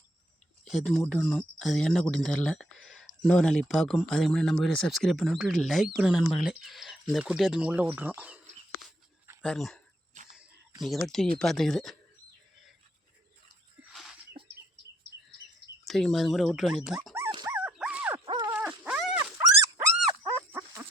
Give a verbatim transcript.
ஏற்றி மூட்டணும். அது என்ன குட்டின்னு தெரில, இன்னொரு நாளைக்கு பார்க்கும். அதே மாதிரி நம்ம வீடியோ சப்ஸ்கிரைப் பண்ணி விட்டு லைக் பண்ணுங்கள் நண்பர்களே. இந்த குட்டி ஏற்றி உள்ளே விட்டுறோம் பாருங்கள். இன்றைக்கி தான் தூக்கி பார்த்துக்குது, தூக்கி மாதிரி கூட விட்டுற வேண்டியது தான்.